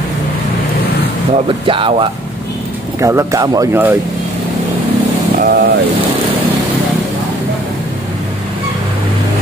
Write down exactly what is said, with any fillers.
Thôi mình chào ạ, à. Chào tất cả mọi người. Rồi.